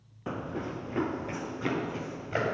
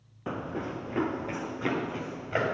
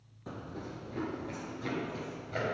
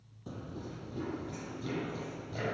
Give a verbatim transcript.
(no speech)